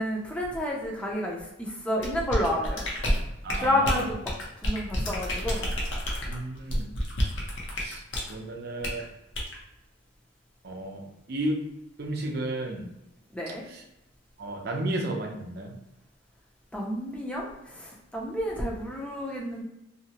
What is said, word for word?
프랜차이즈 가게가 있, 있어 있는 걸로 알아요. 드라마에도 분명 봤어가지고. 음. 그러면은 어, 이 음식은 네. 어, 남미에서 많이 먹나요? 남미요? 남미는 잘 모르겠는.